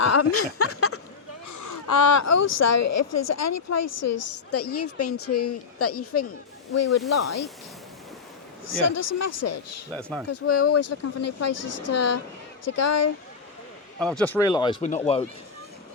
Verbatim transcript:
Um, uh, also, if there's any places that you've been to that you think we would like, send yeah. us a message. Let us know. Because we're always looking for new places to to go. And I've just realised we're not woke.